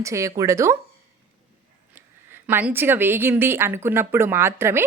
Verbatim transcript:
చేయకూడదు. మంచిగా వేగింది అనుకున్నప్పుడు మాత్రమే